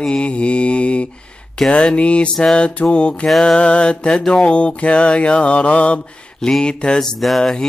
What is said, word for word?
كنيستك تدعوك يا رب لتزدهي